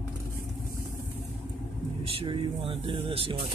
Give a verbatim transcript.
You sure you want to do this? You want to